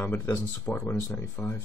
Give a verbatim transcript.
but it doesn't support Windows ninety-five.